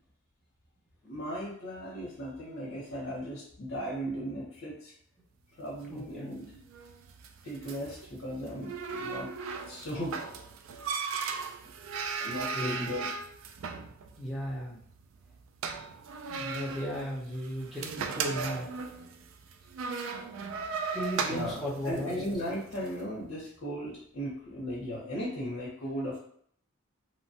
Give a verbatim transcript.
My plan is nothing. Like I said, I'll just dive into Netflix probably and take rest because I'm not so not really good. Yeah, yeah. But yeah, you getting cold now. Please drink Yeah, hot and any waters. night time, you know, this cold in like yeah, anything like cold of